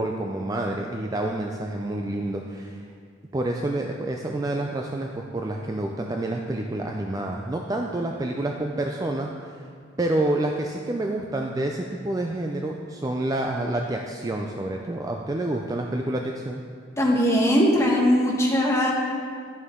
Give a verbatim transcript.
como madre y da un mensaje muy lindo. Por eso le, esa es una de las razones pues, por las que me gustan también las películas animadas. No tanto las películas con personas, pero las que sí que me gustan de ese tipo de género son las la de acción, sobre todo. ¿A usted le gustan las películas de acción? También traen mucha